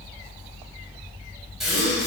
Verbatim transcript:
(no speech)